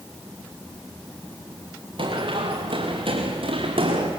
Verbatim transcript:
(no speech)